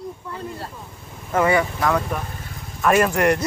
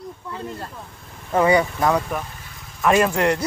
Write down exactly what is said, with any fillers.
भैया नाम একটা আরিয়ান যে